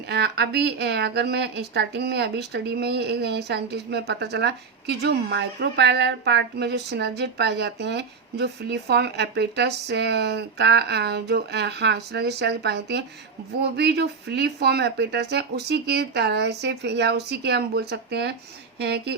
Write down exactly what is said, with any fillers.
अभी अगर मैं स्टार्टिंग में अभी स्टडी में ही साइंटिस्ट में पता चला कि जो माइक्रोपाइलर पार्ट में जो सिनर्जिड पाए जाते हैं, जो फिलीफॉर्म एपरेटस का जो हाँ सिनर्जिड सेल पाए जाते हैं, वो भी जो फिलीफॉर्म एपरेटस है उसी की तरह से या उसी के हम बोल सकते हैं कि